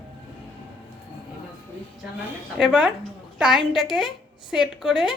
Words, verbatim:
এবার টাইমটাকে সেট করে